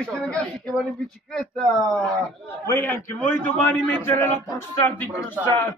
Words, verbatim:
Ragazzi che vanno in bicicletta, voi anche voi domani mettere la prostata in crostata.